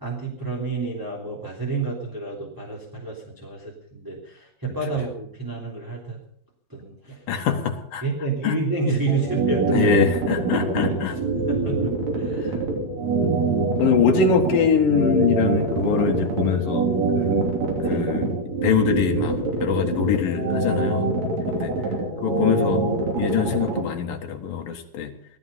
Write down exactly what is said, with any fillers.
안티프라민이나 뭐 바세린 같은 거라도 발라서 발랐으면 좋았을 텐데 햇바닥으로 피나는 걸 핥았던 굉장히 비위생적인 실패였죠. 예. 저는 오징어 게임이라는 그거를 이제 보면서 그, 그 배우들이 막 여러 가지 놀이를 하잖아요. 근데 그걸 보면서 예전 생각도 많이 나더라고요. 어렸을 때